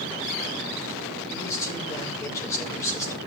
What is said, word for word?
These two young bitches in your system.